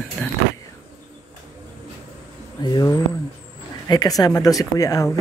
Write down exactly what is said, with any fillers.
Ayun. Ay kasama daw si Kuya Awi.